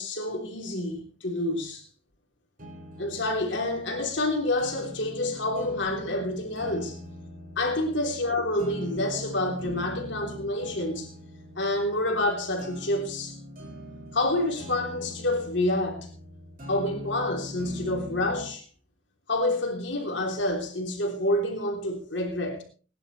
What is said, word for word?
so easy to lose. I'm sorry, and understanding yourself changes how you handle everything else. I think this year will be less about dramatic transformations and more about subtle shifts. How we respond instead of react, how we pause instead of rush, how we forgive ourselves instead of holding on to regret.